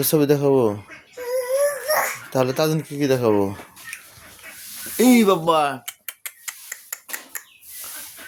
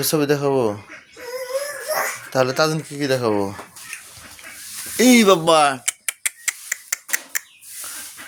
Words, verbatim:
ছবি দেখাবো তাহলে তাদের কি কি দেখাবো? এই বাবা